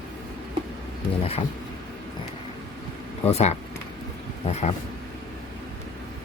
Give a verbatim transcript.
นี่นะครับโทรศัพท์นะครับ